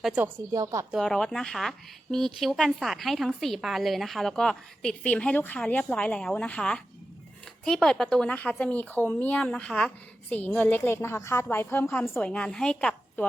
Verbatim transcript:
กระจกสีเดียวกับตัวรถนะคะมีคิ้วกันสาดให้ทั้งสี่บานเลยนะคะแล้วก็ติดฟิล์มให้ลูกค้าเรียบร้อยแล้วนะคะที่เปิดประตูนะคะจะมีโครเมียมนะคะสีเงินเล็กๆนะคะคาดไว้เพิ่มความสวยงามให้กับตัว